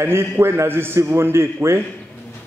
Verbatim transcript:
Nikwe nazisivundikwe